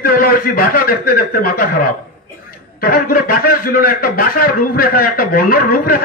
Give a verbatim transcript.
বাসা দেখতে দেখতে মাথা খারাপ, তখন কোনো বাসায় ছিল না, একটা বাসার রূপরেখা, একটা বর্ণর রূপরেখা